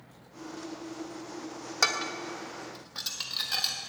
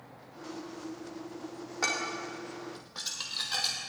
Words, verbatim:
(no speech)